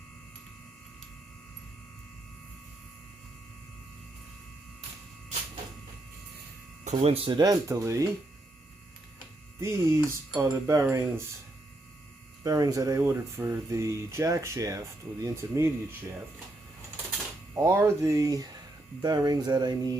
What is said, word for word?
Coincidentally, these are the bearings bearings that I ordered for the jack shaft, or the intermediate shaft, are the bearings that I need